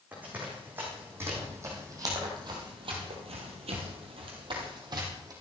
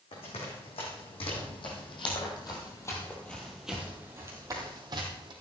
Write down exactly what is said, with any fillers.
(no speech)